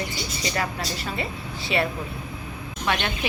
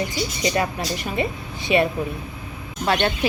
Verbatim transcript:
সেটা আপনাদের সঙ্গে শেয়ার করি। বাজার থেকে